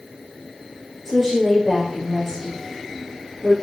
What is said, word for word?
So she lay back and rested.